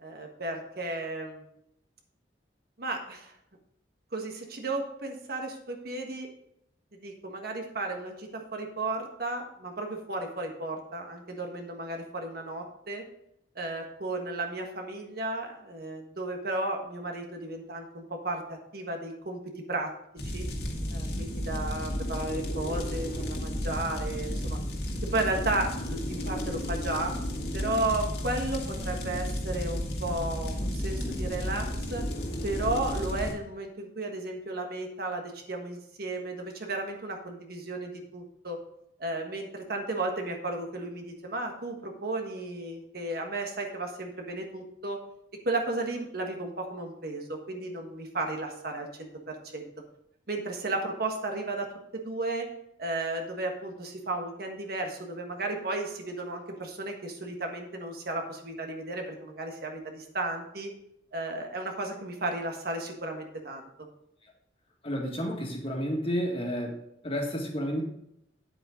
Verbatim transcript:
Ehm, perché mah, così se ci devo pensare su due piedi, ti dico magari fare una gita fuori porta, ma proprio fuori, fuori porta, anche dormendo magari fuori una notte, ehm, con la mia famiglia, ehm, dove però mio marito diventa anche un po' parte attiva dei compiti pratici, ehm, quindi da preparare le cose, da mangiare, insomma, che poi in realtà in parte lo fa già, però quello potrebbe essere un po' un senso di relax, però lo è nel momento in cui ad esempio la meta la decidiamo insieme, dove c'è veramente una condivisione di tutto, ehm, mentre tante volte mi accorgo che lui mi dice: "Ma tu proponi che a me sai che va sempre bene tutto", e quella cosa lì la vivo un po' come un peso, quindi non mi fa rilassare al cento per cento. Mentre se la proposta arriva da tutte e due, ehm, dove appunto si fa un weekend diverso, dove magari poi si vedono anche persone che solitamente non si ha la possibilità di vedere perché magari si abita distanti, ehm, è una cosa che mi fa rilassare sicuramente tanto. Allora, diciamo che sicuramente, ehm, resta sicuramen